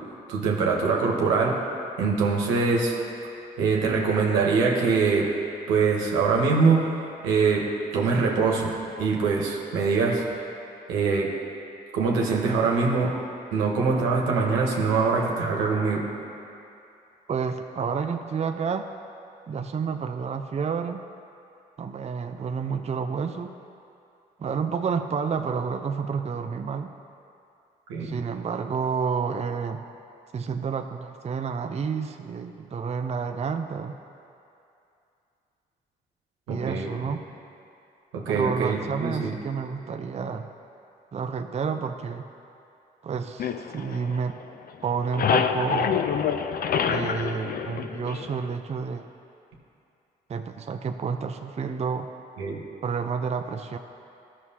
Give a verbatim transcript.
tu temperatura corporal. Entonces, eh, te recomendaría que pues ahora mismo eh, tomes reposo y pues me digas eh, cómo te sientes ahora mismo, no cómo estabas esta mañana, sino ahora que estás acá conmigo. Pues ahora que estoy acá, ya se me perdió la fiebre, no me duelen mucho los huesos, me duele un poco la espalda, pero creo que fue porque dormí mal. Ok. Sin embargo, eh, sí siento la congestión en la nariz y el dolor en la garganta y Ok, eso, ¿no? ok, Pero ok, los sí, exámenes sí sí. que me gustaría, los reitero porque pues sí me pone un poco eh, nervioso el hecho de, de pensar que puedo estar sufriendo Ok. problemas de la presión.